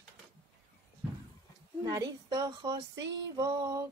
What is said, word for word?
nariz, ojos y boca.